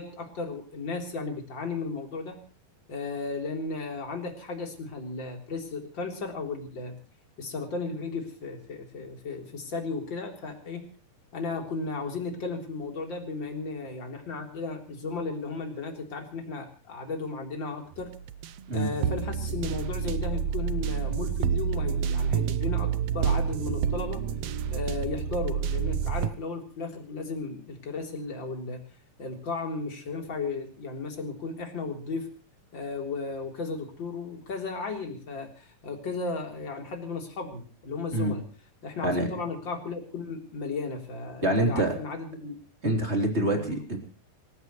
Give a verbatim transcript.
اكتر الناس يعني بتعاني من الموضوع ده، لان عندك حاجه اسمها البريست كانسر او السرطان اللي بيجي في في في في الثدي وكده. فايه انا كنا عاوزين نتكلم في الموضوع ده، بما ان يعني احنا عندنا الزملاء اللي هم البنات، انت عارف ان احنا عددهم عندنا اكتر، فانا حاسس ان موضوع زي ده هيكون ملفت ليهم، يعني هيجيب لنا اكبر عدد من الطلبه يحضروا، لانك عارف الاول وفي الاخر لازم الكراسي او القاعه مش هينفع يعني مثلا يكون احنا والضيف وكذا دكتور وكذا عيل فكذا يعني حد من اصحابهم اللي هم الزملاء، احنا عايزين يعني طبعا القاعه كلها تكون مليانه. ف يعني انت انت خليت دلوقتي